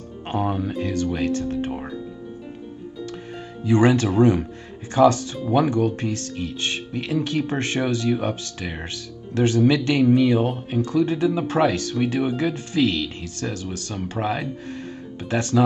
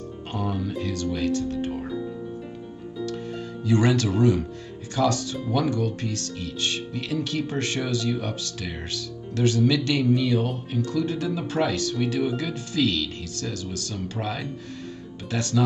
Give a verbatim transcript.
on his way to the door. You rent a room. It costs one gold piece each. The innkeeper shows you upstairs. There's a midday meal included in the price. We do a good feed, he says with some pride, but that's not